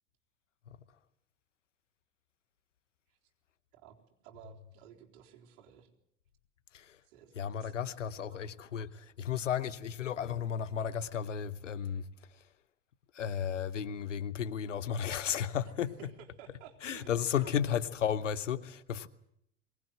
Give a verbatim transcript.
Ja, aber also gibt auf jeden Fall sehr, sehr Ja, Madagaskar ist auch echt cool. Ich muss sagen, ich, ich will auch einfach nochmal nach Madagaskar, weil ähm, äh, wegen, wegen Pinguin aus Madagaskar. Das ist so ein Kindheitstraum, weißt du?